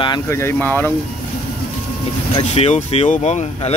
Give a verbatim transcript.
Anh khơi nhảy màu đông siêu siêu món